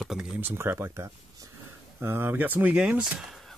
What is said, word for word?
up in the game, some crap like that. Uh, we got some Wii games.